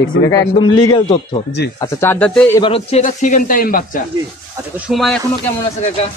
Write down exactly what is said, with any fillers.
একদম লিগ্যাল তথ্য। জি আচ্ছা, চার দাঁতে এবার হচ্ছে এটা সেকেন্ড টাইম বাচ্চা। জি আচ্ছা, তো সময় এখনো কেমন আছে কাকা?